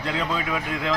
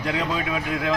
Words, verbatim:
జరగబోయేటువంటి